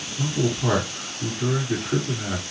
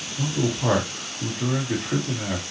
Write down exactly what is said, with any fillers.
Not all parts. We're doing a trip and a half.